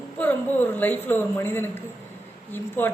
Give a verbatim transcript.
ரொம்ப ரொம்ப ஒரு லைஃப்பில் ஒரு மனிதனுக்கு இம்பார்ட்டன்ட்.